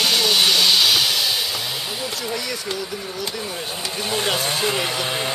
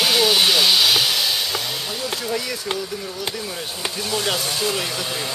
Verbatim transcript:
Майор Чугаєвський Володимир Володимирович відмовлявся вчора їх затримати.